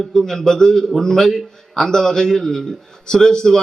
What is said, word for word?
என்பது உண்மை. அந்த வகையில் சுரேஷ்